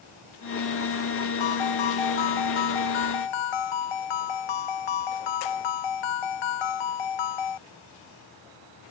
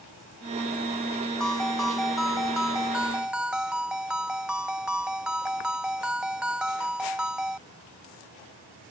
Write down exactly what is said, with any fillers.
(no speech)